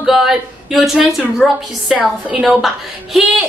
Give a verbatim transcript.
girl, you're trying to rock yourself, you know, but here